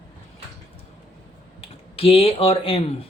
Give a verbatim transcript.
के और एम